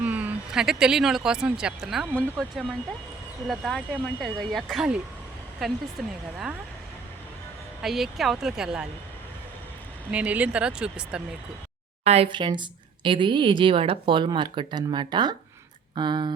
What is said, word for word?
అంటే తెలియని వాళ్ళ కోసం చెప్తున్నా. ముందుకు వచ్చామంటే ఇలా దాటేమంటే అది ఎక్కాలి, కనిపిస్తున్నాయి కదా, అవి ఎక్కి అవతలకి వెళ్ళాలి. నేను వెళ్ళిన తర్వాత చూపిస్తాను మీకు. హాయ్ ఫ్రెండ్స్, ఇది విజయవాడ పూల మార్కెట్ అనమాట.